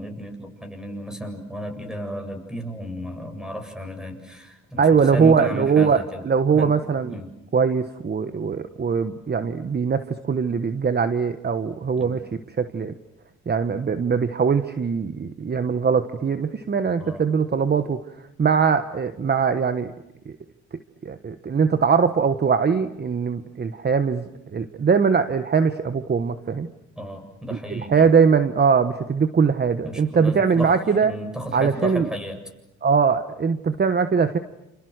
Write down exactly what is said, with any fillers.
ابني يطلب حاجة مني مثلا وأنا بإيدي ألبيها وما ما أعرفش أعملها يعني. أنا مش ايوه، لو متخيل هو ممكن لو أعمل حاجة زي هو كده. لو هو هل مثلا مم. كويس ويعني بينفذ كل اللي بيتقال عليه، او هو ماشي بشكل يعني ما ب- ما بيحاولش يعمل غلط كتير، مفيش مانع انت آه. تلبي له طلباته، مع مع يعني ت- يعني ان انت تعرفه او توعيه ان الحياه مش دايما، الحياه مش ابوك وامك، فاهم؟ آه ده حقيقي الحياه فعلا. دايما اه مش هتديك كل حاجه، مش انت كلها بتعمل معاه تفرح كده إن تاخد حياة تضحي علشان، بحياة. اه انت بتعمل معاه كده